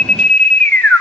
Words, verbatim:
(no speech)